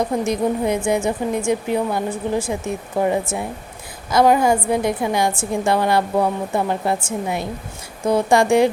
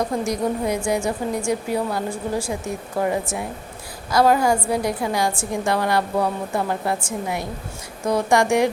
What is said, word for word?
তখন দ্বিগুণ হয়ে যায় যখন নিজের প্রিয় মানুষগুলোর সাথে ঈদ করা যায়। আমার হাজব্যান্ড এখানে আছে, কিন্তু আমার আব্বু আম্মু তো আমার কাছে নাই, তো তাদের